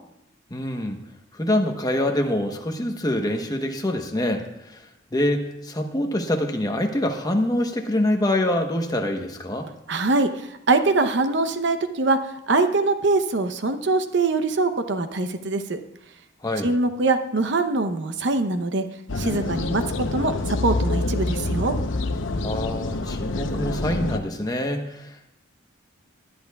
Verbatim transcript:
うん。普段の会話でも少しずつ練習できそうですね。で、サポートした時に相手が反応してくれない場合はどうしたらいいですか？はい。相手が反応しないときは、相手のペースを尊重して寄り添うことが大切です。はい。沈黙や無反応もサインなので、静かに待つこともサポートの一部ですよ。ああ、沈黙もサインなんですね。